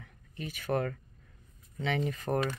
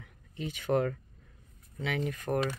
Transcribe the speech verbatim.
each for ninety-four